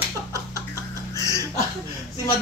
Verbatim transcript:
Si Madam